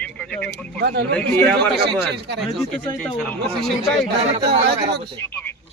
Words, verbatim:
दादा